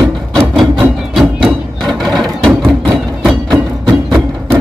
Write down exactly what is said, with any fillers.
(no speech)